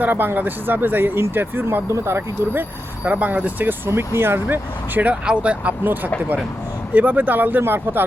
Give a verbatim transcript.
তারা বাংলাদেশে যাবে, যাই ইন্টারভিউর মাধ্যমে তারা কি করবে, তারা বাংলাদেশ থেকে শ্রমিক নিয়ে আসবে, সেটার আওতায় আপনিও থাকতে পারেন। এভাবে দালালদের মারফত